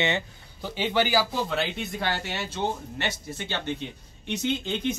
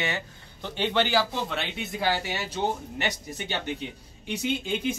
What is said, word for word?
हैं। तो एक बारी आपको वैरायटीज दिखा देते हैं जो नेक्स्ट, जैसे कि आप देखिए इसी एक ही